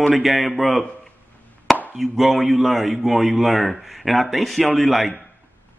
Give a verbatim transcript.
in the game, bro, you grow and you learn. You grow and you learn. And I think she only like